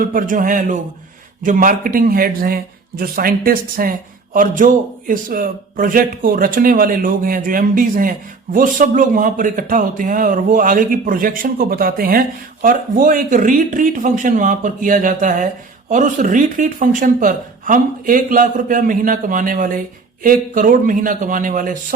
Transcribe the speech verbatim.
पर जो हैं लोग, जो मार्केटिंग हेड्स हैं, जो साइंटिस्ट्स हैं और जो इस प्रोजेक्ट को रचने वाले लोग हैं, जो एमडीज हैं, वो सब लोग वहां पर इकट्ठा होते हैं और वो आगे की प्रोजेक्शन को बताते हैं और वो एक रीट्रीट फंक्शन वहां पर किया जाता है और उस रीट्रीट फंक्शन पर हम एक लाख रुपया महीना कमाने वाले, एक करोड़ महीना कमाने वाले